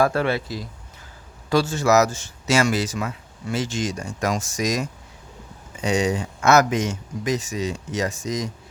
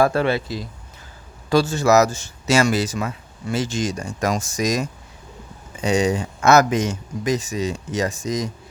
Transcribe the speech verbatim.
é que todos os lados têm a mesma medida. Então C, é, A B, B C e A C